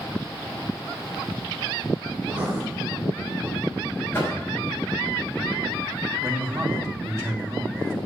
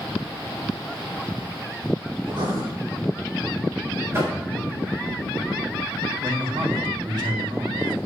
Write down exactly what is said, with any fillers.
When Muhammad returned home,